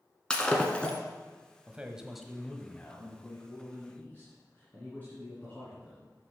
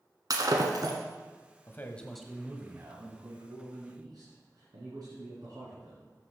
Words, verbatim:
Affairs must be moving now in according to order of peace, and he was to be at the heart of them.